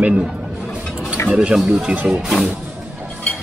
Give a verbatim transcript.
menu. Meron siyang blue cheese, so